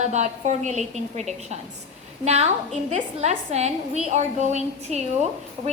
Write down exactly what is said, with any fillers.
about formulating predictions. Now, in this lesson, we are going to